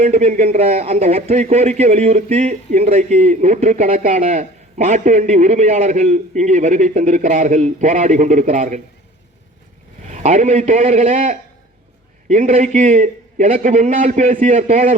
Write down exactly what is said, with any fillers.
வேண்டும் என்கின்ற அந்த ஒற்றை கோரிக்கை வலியுறுத்தி இன்றைக்கு நூற்றுக்கணக்கான மாட்டு வண்டி உரிமையாளர்கள் இங்கே வருகை தந்திருக்கிறார்கள், போராடி கொண்டிருக்கிறார்கள். அருமை தோழர்களே, இன்றைக்கு எனக்கு முன்னால் பேசிய தோழர்